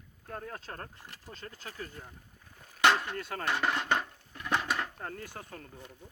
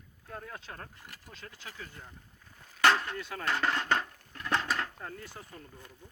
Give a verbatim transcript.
yarıyı açarak poşeti çakıyoruz yani. Nisan ayında. Yani Nisan sonu doğru bu.